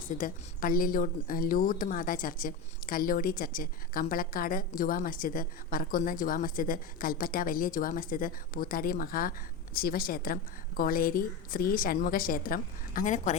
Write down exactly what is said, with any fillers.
ഇത് പള്ളി ലൂർദ് മാതാ church, Kallody church, Kambalakkad ജുവാ മസ്ജിദ്, പറക്കുന്ന് ജുവാ മസ്ജിദ്, കൽപ്പറ്റ വലിയ ജുവാ മസ്ജിദ്, പൂത്താടി മഹാ ശിവക്ഷേത്രം, കോളേരി ശ്രീ ഷൺമുഖ ക്ഷേത്രം, അങ്ങനെ കുറേ